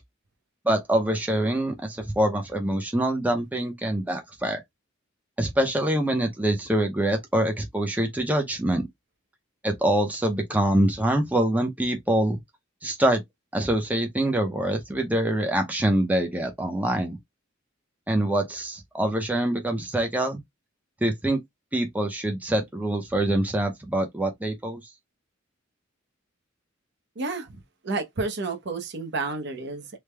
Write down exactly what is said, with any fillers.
But oversharing as a form of emotional dumping can backfire, especially when it leads to regret or exposure to judgment. It also becomes harmful when people start associating their worth with the reaction they get online. And what's oversharing becomes cycle. Do you think people should set rules for themselves about what they post? Yeah, like personal posting boundaries